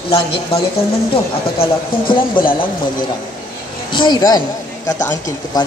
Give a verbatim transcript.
Langit bagaikan mendung apabila kumpulan belalang menyerang. Hairan, kata Angkil kepada